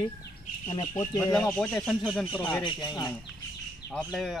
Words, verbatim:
અને પોતે બદલામાં પોતે સંશોધન કરો વેરાયટી અહીંયા આપણે